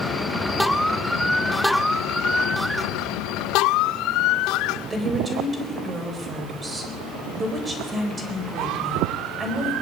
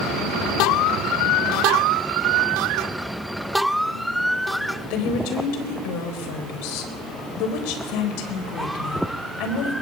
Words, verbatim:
Then he returned to the Earl of Fergus. The witch thanked him greatly, and would have